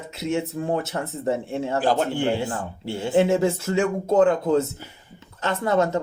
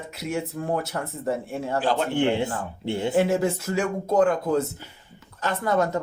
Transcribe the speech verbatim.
creates more chances than any other yeah, team yes, right now. Yes. And ebesihluleka ukukora because asinabantu